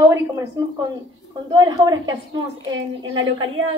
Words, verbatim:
Ahora, y como lo hacemos con, con todas las obras que hacemos en, en la localidad,